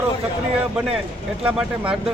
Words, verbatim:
સક્રિય બને એટલા માટે માર્ગદર્શન